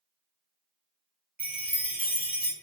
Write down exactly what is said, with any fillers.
(no speech)